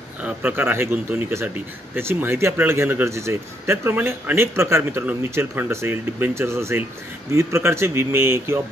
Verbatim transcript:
प्रकार आहे गुंतवणुकीसाठी त्याची माहिती आपल्याला घेणं गरजेचं आहे। त्याचप्रमाणे अनेक प्रकार मित्रांनो म्युच्युअल फंड असेल, डिबेंचर्स असेल, विविध प्रकारचे विमे किंवा